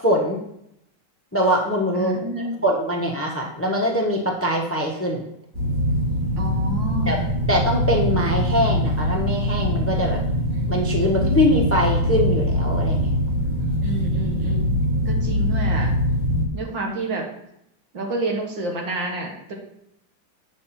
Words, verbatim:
ฝนแบบว่าหมุนหมุนอ่าเหมือนฝนมันอย่างเงี้ยค่ะแล้วมันก็จะมีประกายไฟขึ้นอ๋อแต่แต่ต้องเป็นไม้แห้งนะคะถ้าไม่แห้งมันก็จะแบบมันชื้นมันก็ไม่มีไฟขึ้นอยู่แล้วอะไรเงี้ยอืมอืมอืมก็จริงด้วยอ่ะด้วยความที่แบบเราก็เรียนลูกเสือมานานอ่ะ